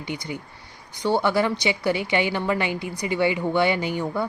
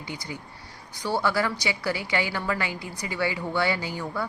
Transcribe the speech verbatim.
Ninety three. सो अगर हम check करें क्या ये नंबर नाइनटीन से डिवाइड होगा या नहीं होगा,